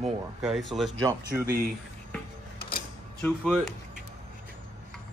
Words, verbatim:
more. Okay, so let's jump to the two foot